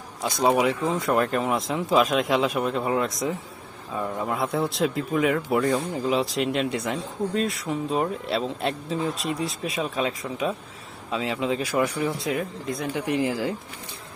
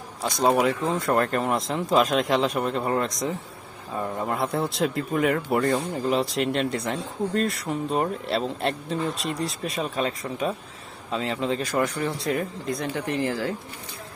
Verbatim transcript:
আসসালামু আলাইকুম, সবাই কেমন আছেন? তো আশা রাখি আল্লাহ সবাইকে ভালো রাখছে। আর আমার হাতে হচ্ছে বিপুলের বডিয়ম, এগুলো হচ্ছে ইন্ডিয়ান ডিজাইন, খুবই সুন্দর এবং একদমই হচ্ছে ঈদ স্পেশাল কালেকশনটা। আমি আপনাদেরকে সরাসরি হচ্ছে ডিজাইনটাতেই নিয়ে যাই।